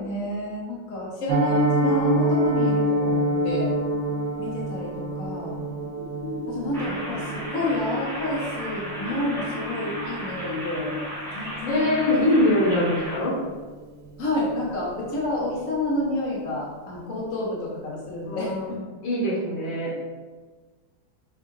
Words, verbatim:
ね。なんか知らないうちがまともにいるとか思って見てたりとか、あとなんだろう、なんかすごい柔らかいし、匂いもすごいいい匂いで、全え然、ー、いい匂いなんですか？はい、なんかうちはお日様の匂いがあの後頭部とかからするんで、ああ、いいですね。